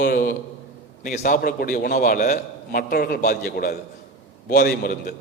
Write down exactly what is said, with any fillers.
நீங்கள் சாப்பிடக்கூடிய உணவால் மற்றவர்கள் பாதிக்கக்கூடாது. போதை மருந்து